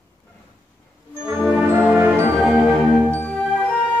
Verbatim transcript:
(no speech)